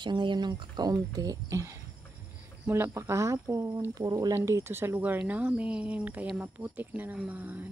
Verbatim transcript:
siya ngayon ng kakaunti. Mula pa kahapon, puro ulan dito sa lugar namin, kaya maputik na naman.